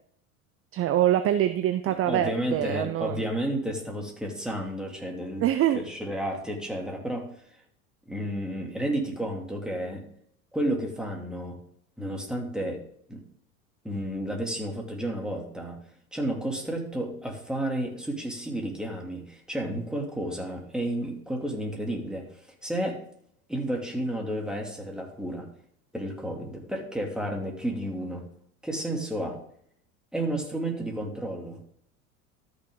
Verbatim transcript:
Cioè, ho la pelle diventata verde, Ovviamente, non... ovviamente stavo scherzando, cioè del crescere arti, eccetera, però mh, renditi conto che quello che fanno, nonostante mh, l'avessimo fatto già una volta, ci hanno costretto a fare successivi richiami, cioè un qualcosa, è in- qualcosa di incredibile. Se il vaccino doveva essere la cura per il Covid, perché farne più di uno? Che senso ha? È uno strumento di controllo.